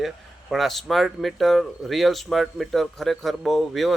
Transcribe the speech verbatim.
પણ આ smart meter real smart meter ખરેખર બહુ વ્યવસ્થિત